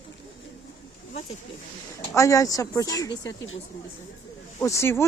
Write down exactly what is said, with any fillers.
двадцять п'ять. А яйця по чому? сімдесят і вісімдесят. Оці